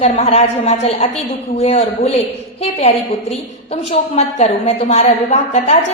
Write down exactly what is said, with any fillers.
कर महाराज हिमाचल अति दुखी हुए और बोले, हे प्यारी पुत्री, तुम शोक मत करो, मैं तुम्हारा विवाह कदाचित